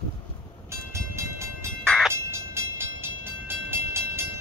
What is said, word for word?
(no speech)